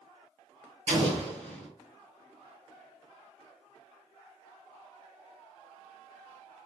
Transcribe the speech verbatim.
(no speech)